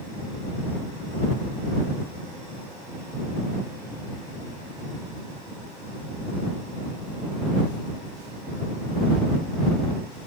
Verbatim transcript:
(no speech)